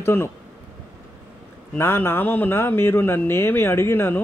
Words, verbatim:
నా నామమున మీరు నన్నేమి అడిగినను